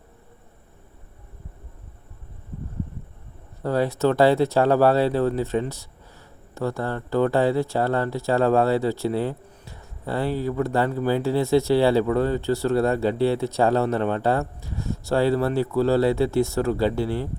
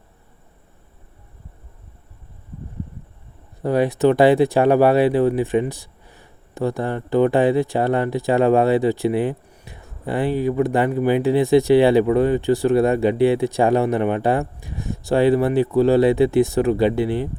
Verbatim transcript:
So guys తోట అయితే చాలా బాగా అయితే ఉంది ఫ్రెండ్స్. తోట తోట అయితే చాలా అంటే చాలా బాగా అయితే వచ్చింది. ఇప్పుడు దానికి మెయింటెనెన్సే చేయాలి. ఇప్పుడు చూస్తారు కదా గడ్డి అయితే చాలా ఉందన్నమాట. సో ఐదు మంది కూలోళ్ళు అయితే తీస్తారు గడ్డిని.